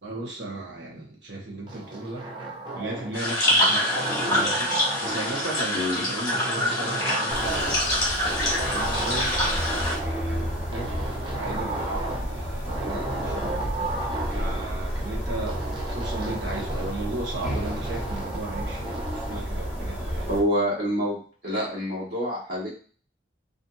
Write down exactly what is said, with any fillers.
والله بُص أنا يعني شايف اللي أنت بتقوله ده مِيّة في المِيّة نفس الفكرة، تمام، وزي ما أنت كمان إمم. بتقول لي كده مثلًا حتّة إن الشغل روح عايزة تمام، آآ إن أنت توصل للي أنت عايزه أو الموضوع صعب والّا أنت شايف إن الموضوع هيمشي بسهولة كده والدنيا هتبقى حلوة؟ هو المو لأ، الموضوع حاليًا